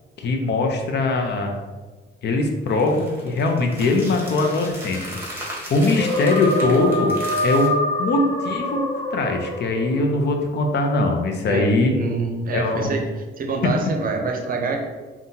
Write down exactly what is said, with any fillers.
que mostra, eles provam que realmente ele matou a adolescente. O mistério todo é o motivo por trás, que aí eu não vou te contar não. Isso aí Hum, é, eu pensei que se contar você vai, vai estragar